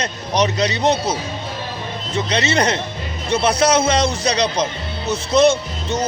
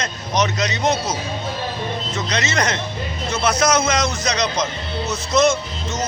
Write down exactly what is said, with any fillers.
और गरीबों को, जो गरीब हैं, जो बसा हुआ है उस जगह पर, उसको जो